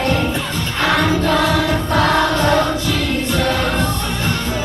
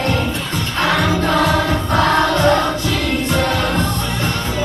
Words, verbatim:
I'm gonna